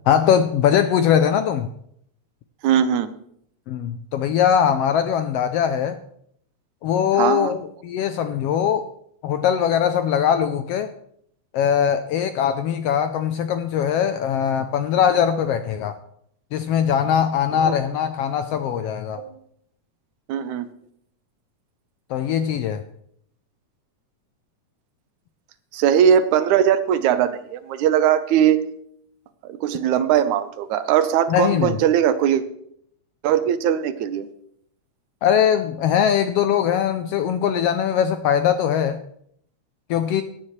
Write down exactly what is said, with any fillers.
हाँ तो बजट पूछ रहे थे ना तुम। हम्म हम्म। हम्म, तो भैया हमारा जो अंदाजा है वो, हाँ हाँ। ये समझो, होटल वगैरह सब लगा लोगों के, अ, एक आदमी का कम से कम जो है पंद्रह हजार रुपये बैठेगा, जिसमें जाना आना ओ, रहना खाना सब हो जाएगा। हम्म हम्म। तो ये चीज है। सही है, पंद्रह हजार कोई ज्यादा नहीं है, मुझे लगा कि कुछ लंबा अमाउंट होगा। और साथ कौन नहीं कौन नहीं, चलेगा, कोई और भी है चलने के लिए? अरे हैं एक दो लोग हैं, उनसे उनको ले जाने में वैसे फायदा तो है, क्योंकि